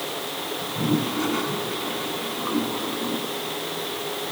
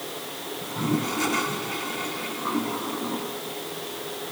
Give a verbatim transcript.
(no speech)